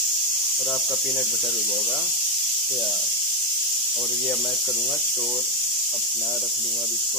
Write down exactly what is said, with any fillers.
और आपका peanut butter हो जाएगा तैयार। और ये मैं करूँगा स्टोर, अपना रख लूँगा इसको।